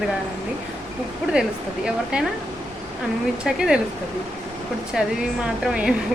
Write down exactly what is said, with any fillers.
కాదండి, ఇప్పుడు తెలుస్తుంది ఎవరికైనా అనుభవించాకే తెలుస్తుంది. ఇప్పుడు చదివి మాత్రం ఏమో